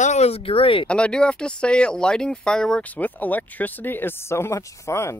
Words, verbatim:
That was great. And I do have to say, lighting fireworks with electricity is so much fun.